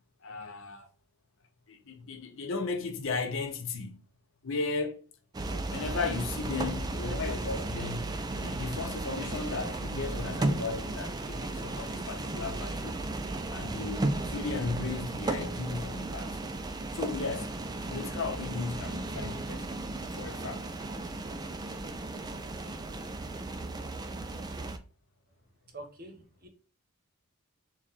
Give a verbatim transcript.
uh, they, they, they don't make it their identity where whenever you see them, whenever you talk to them, the first information that you get from about is that they belong to this particular party and you fully embrace the ideology of the party. So yes, political opinions can be validated for a fact. Okay, it